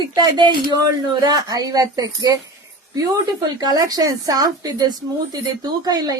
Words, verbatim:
ಸಿಗ್ತಾ ಇದೆ ಏಳ್ನೂರ ಐವತ್ತಕ್ಕೆ. ಬ್ಯೂಟಿಫುಲ್ ಕಲೆಕ್ಷನ್, ಸಾಫ್ಟ್ ಇದೆ, ಸ್ಮೂತ್ ಇದೆ, ತೂಕ ಇಲ್ಲ.